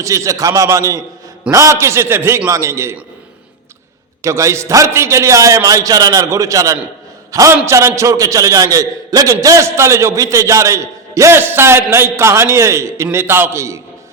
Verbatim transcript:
किसी से क्षमा मांगी, ना किसी से भीख मांगेंगे, क्योंकि इस धरती के लिए आए माई चरण और गुरु चरण। हम चरण छोड़ के चले जाएंगे, लेकिन देश तले जो बीते जा रहे ये शायद नई कहानी है इन नेताओं की।